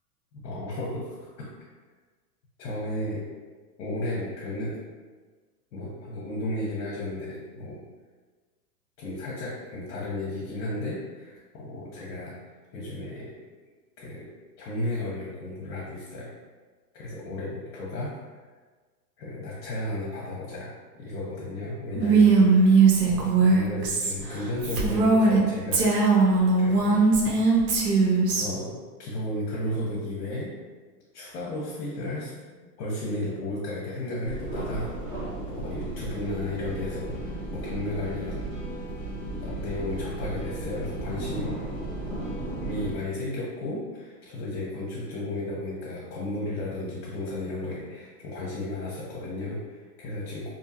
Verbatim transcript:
어, 저의 올해 목표는 뭐 방금 운동 얘기를 하셨는데 뭐 좀 살짝 좀 다른 얘기이긴 한데 어 제가 요즘에 그 경매전을 공부를 하고 있어요. 그래서 올해 목표가 그 낙찰 하나 받아보자 이거거든요. 왜냐면 Real music 아무래도 works. 좀 금전적인 Throw 문제 it 제가 down on the 그 ones and twos. 어, 기본 근로소득 이외에 추가로 수익을 할 수, 벌 수 있는 게 뭘까 이렇게 생각을 해보다가 어, 유튜브나 이런 데서 뭐 경매 관련 어, 내용을 접하게 됐어요. 그래서 관심이 많이 생겼고 저도 이제 건축 전공이다 보니까 건물이라든지 부동산 이런 거에 좀 관심이 많았었거든요. 그래서 지금